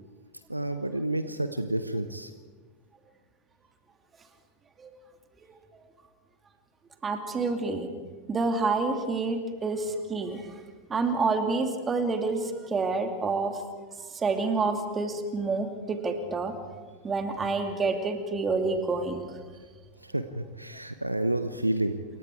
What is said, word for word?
Uh, it makes such a difference. Absolutely. The high heat is key. I'm always a little scared of setting off the smoke detector when I get it really going. I know the feeling.